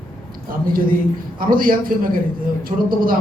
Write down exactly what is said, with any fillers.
আপনি যদি আমরা তো ইয়াং ফিল্ম মেকারই ছোটত্ব বোধ